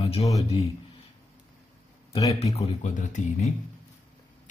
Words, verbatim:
maggiore di tre piccoli quadratini,